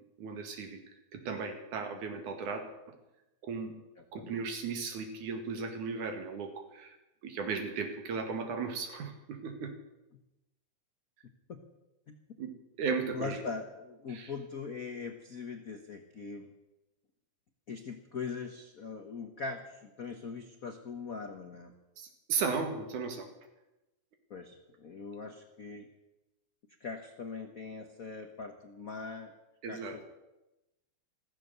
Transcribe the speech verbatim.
o Honda Civic, que também está obviamente alterado, com, com pneus semi-slick e ele utiliza aquilo no inverno, é louco. E ao mesmo tempo aquilo dá para matar uma pessoa. É muita Lá coisa. está. O ponto é precisamente esse, é que este tipo de coisas, ah, o carros também são vistos quase como uma arma, não é? São, então não são. Pois, eu acho que os carros também têm essa parte má. Os carros Exato.